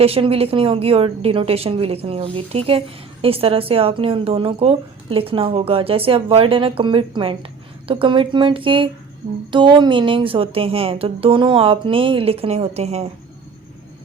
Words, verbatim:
Station भी लिखनी होगी और डिनोटेशन भी लिखनी होगी, ठीक है। इस तरह से आपने उन दोनों को लिखना होगा। जैसे अब वर्ड है ना कमिटमेंट, तो कमिटमेंट के दो मीनिंग्स होते हैं, तो दोनों आपने लिखने होते हैं।